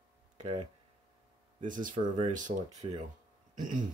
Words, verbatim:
Okay? This is for a very select few.